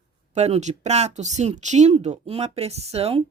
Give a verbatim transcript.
pano de prato, sentindo uma pressão